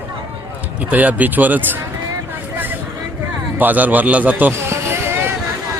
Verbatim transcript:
इथं या बीचवरच बाजार भरला जातो.